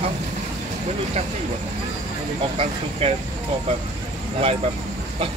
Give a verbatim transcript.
ไม่รู้จักที่ว่าออกตังค์คือแกพอแบบลายแบบ